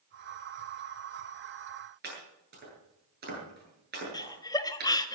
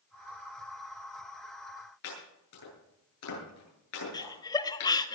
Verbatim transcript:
(no speech)